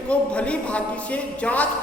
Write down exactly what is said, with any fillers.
को भली भांति से जांच